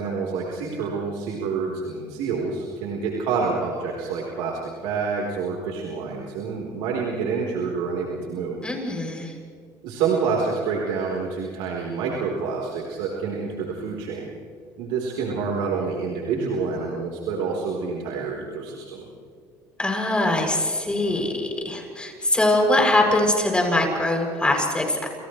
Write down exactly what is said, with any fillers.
Animals like sea turtles, seabirds, and seals can get caught on objects like plastic bags or fishing lines and might even get injured or unable to move. Mm-hmm. Some plastics break down into tiny microplastics that can enter the food chain. This can harm not only individual animals, but also the entire ecosystem. Ah, I see. So what happens to the microplastics